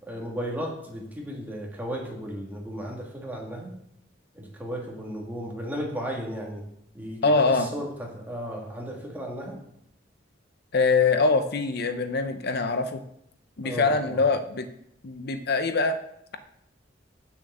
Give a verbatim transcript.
آه، موبايلات بتجيب الكواكب والنجوم، عندك فكرة عنها؟ الكواكب والنجوم برنامج معين يعني يجيب لك اه اه الصور بتاعت اه عندك فكرة عنها؟ اه آه، في برنامج انا اعرفه، بي اه فعلا اللي اه هو بت- بيبقى ايه بقى،